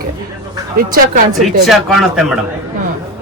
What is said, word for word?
rich ಆಗಿ ಕಾಣಿಸುತ್ತೆ rich ಆಗಿ ಕಾಣುತ್ತೆ ಮೇಡಮ್